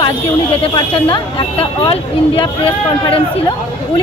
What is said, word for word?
আজকে উনি যেতে পারছেন না। একটা অল ইন্ডিয়া প্রেস কনফারেন্স ছিল, উনি